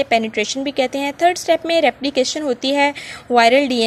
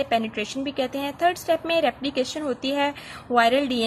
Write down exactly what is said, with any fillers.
Penetration भी कहते हैं। थर्ड स्टेप में रेप्लिकेशन होती है वायरल डी